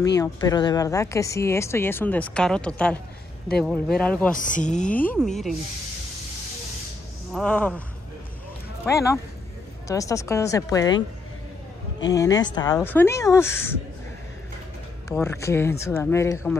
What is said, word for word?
mío, pero de verdad que sí, esto ya es un descaro total. Devolver algo así, miren. Oh. Bueno, todas estas cosas se pueden en Estados Unidos, porque en Sudamérica, como